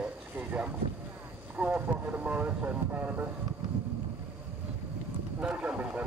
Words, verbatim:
Ski jump. Score for Morris and Barnabas. No jumping.